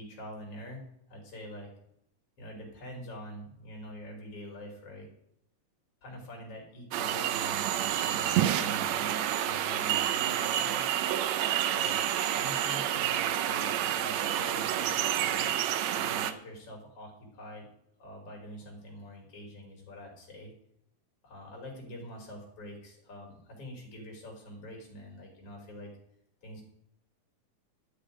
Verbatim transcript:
trial and error. I'd say like, you know, it depends on, you know, your everyday life, right? Kind of finding that keep yourself occupied uh, by doing something more engaging is what I'd say. Uh, I like to give myself breaks. Um, I think you should give yourself some breaks, man. Like, you know, I feel like things